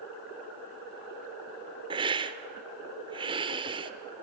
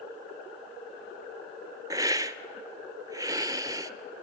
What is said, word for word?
(no speech)